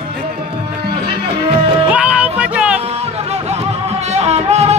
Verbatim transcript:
waaw waaw